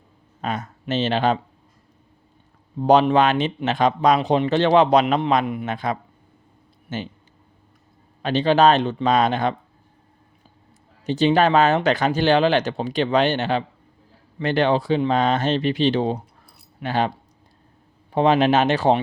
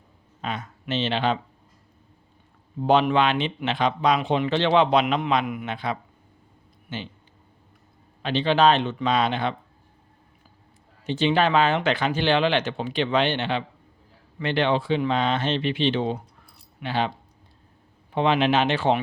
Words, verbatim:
อ่ะนี่นะครับบอลวานิชนะครับบางคนก็เรียกว่าบอลน้ำมันนะครับนี่อันนี้ก็ได้หลุดมานะครับจริงๆได้มาตั้งแต่ครั้งที่แล้วแล้วแหละแต่ผมเก็บไว้นะครับไม่ได้เอาขึ้นมาให้พี่ๆดูนะครับเพราะว่านานๆได้ของ